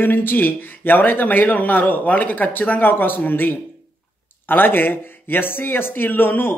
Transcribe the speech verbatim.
నుంచి ఎవరైతే మహిళలు ఉన్నారో వాళ్ళకి ఖచ్చితంగా అవకాశం ఉంది. అలాగే ఎస్సీ ఎస్టీల్లోనూ